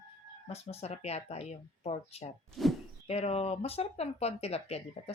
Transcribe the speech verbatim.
mas masarap yata yung pork chop. Pero masarap naman po ang tilapia, di ba?